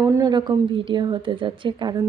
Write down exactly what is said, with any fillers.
অন্যরকম ভিডিও হতে যাচ্ছে, কারণ